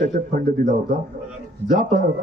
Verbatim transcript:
त्याच्यात फंड दिला होता. जा